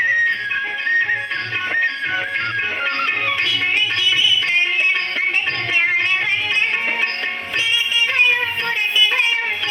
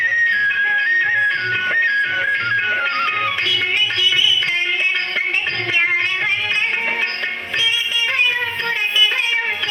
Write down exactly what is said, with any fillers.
(no speech)